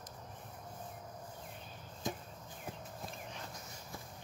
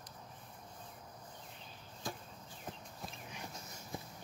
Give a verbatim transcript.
(no speech)